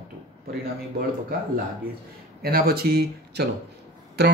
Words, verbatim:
परिणामी बळ बका लागे। एना पछी चलो